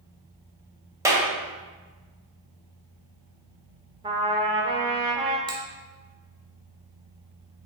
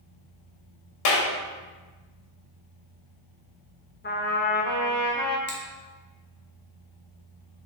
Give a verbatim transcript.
(no speech)